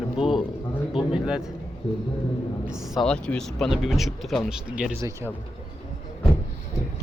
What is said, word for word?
Bu bu millet biz salak gibi Yusuf bana bir buçuklu kalmıştı, geri zekalı.